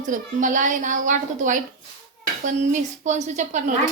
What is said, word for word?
मला आहे ना वाटत होतं वाईट, पण मी फोन स्विच ऑफ करणार होते.